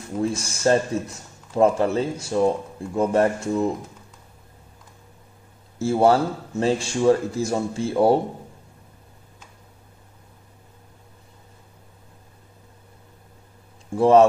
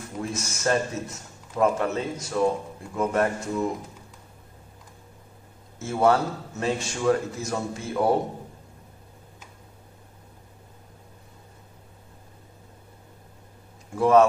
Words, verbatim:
we set it properly. So we go back to E one, make sure it is on P O. Go out.